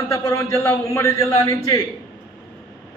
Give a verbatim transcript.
అనంతపురం జిల్లా ఉమ్మడి జిల్లా నుంచి